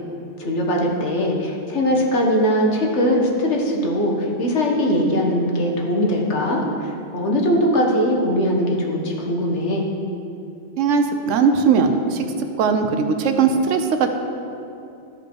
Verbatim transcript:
진료받을 때 생활 습관이나 최근 스트레스도 의사에게 얘기하는 게 도움이 될까? 어느 정도까지 공유하는 게 좋을지 궁금해. 생활 습관, 수면, 식습관, 그리고 최근 스트레스 같은